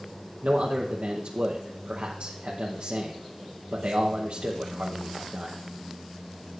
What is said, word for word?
No other of the bandits would, perhaps, have done the same, but they all understood what Carlini had done.